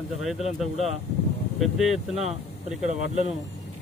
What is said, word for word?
రైతులంతా కూడా పెద్ద ఎత్తున ఇక్కడ వడ్లను